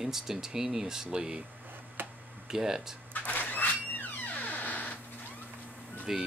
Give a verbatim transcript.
instantaneously get the